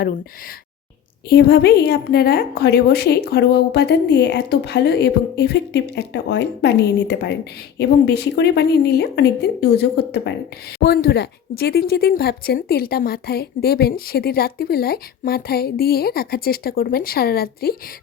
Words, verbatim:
দারুণ। এভাবেই আপনারা ঘরে বসেই ঘরোয়া উপাদান দিয়ে এত ভালো এবং এফেক্টিভ একটা অয়েল বানিয়ে নিতে পারেন এবং বেশি করে বানিয়ে নিলে অনেক দিন ইউজও করতে পারেন। বন্ধুরা, যেদিন যেদিন ভাবছেন তেলটা মাথায় দেবেন সেদিন রাত্রিবেলায় মাথায় দিয়ে রাখার চেষ্টা করবেন সারা রাত্রি।